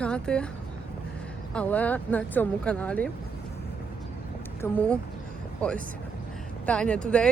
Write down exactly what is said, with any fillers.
Але на цьому каналі. Тому ось Таня Today.